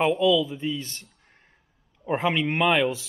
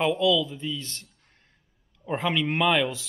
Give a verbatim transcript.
how old these, or how many miles